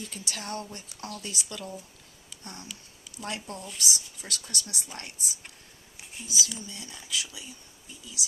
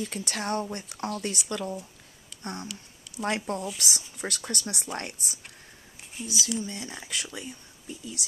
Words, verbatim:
You can tell with all these little um, light bulbs for Christmas lights. Let me zoom in actually, it'll be easier.